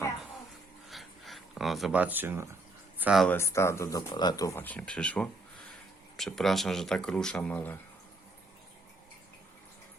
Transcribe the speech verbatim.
O, zobaczcie, no, całe stado do paletu właśnie przyszło. Przepraszam, że tak ruszam, ale